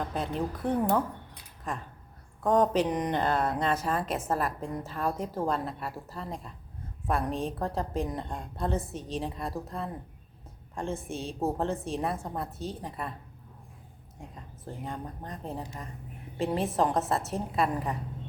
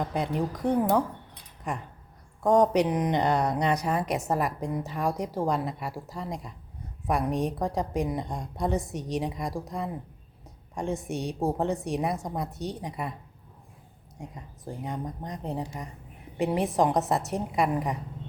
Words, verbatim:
แปดนิ้วครึ่งเนาะค่ะก็เป็นงาช้างแกะสลักเป็นเท้าเทพสุวรรณนะคะทุกท่านเลยค่ะฝั่งนี้ก็จะเป็นพระฤาษีนะคะทุกท่านพระฤาษีปู่พระฤาษีนั่งสมาธินะคะนี่ค่ะสวยงามมากๆเลยนะคะเป็นมีดสองกษัตริย์เช่นกันค่ะ